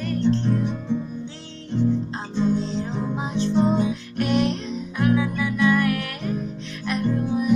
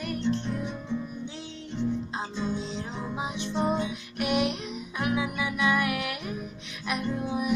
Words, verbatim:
I'm a little much for eh, na na na eh. Everyone